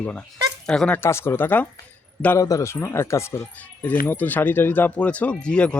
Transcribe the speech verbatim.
না। এখন এক কাজ করো, তাকাও, দাঁড়াও দাঁড়াও, শোনো, এক কাজ করো, এই যে নতুন শাড়ি টাড়ি যা পরেছো গিয়ে